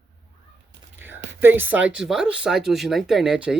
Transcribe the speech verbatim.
Tem sites, vários sites hoje na internet aí,